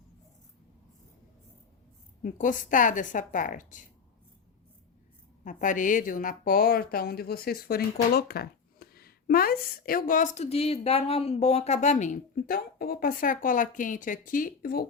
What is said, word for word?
encostada essa parte na parede ou na porta, onde vocês forem colocar. Mas eu gosto de dar um bom acabamento. Então, eu vou passar cola quente aqui e vou